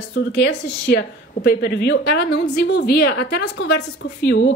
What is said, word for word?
tudo, quem assistia o pay-per-view, ela não desenvolvia, até nas conversas com o Fiuk,